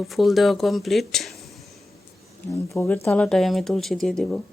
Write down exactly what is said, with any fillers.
ফুল দেওয়া কমপ্লিট। ভোগের থালাটাই আমি তুলসী দিয়ে দেব।